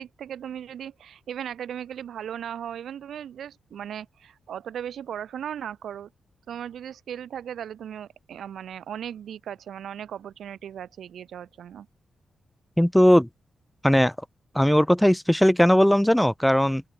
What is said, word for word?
দিক থেকে তুমি যদি ইভেন একাডেমিক্যালি ভালো না হও, ইভেন তুমি জাস্ট মানে অতটা বেশি পড়াশোনাও না করো, তোমার যদি স্কিল থাকে তাহলে তুমি আহ, মানে অনেক দিক আছে, মানে অনেক অপরচুনিটিস আছে এগিয়ে যাওয়ার জন্য। কিন্তু মানে আমি ওর কথা স্পেশালি কেন বললাম জানো, কারণ